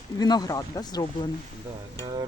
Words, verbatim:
Виноград, да, зроблений? Да,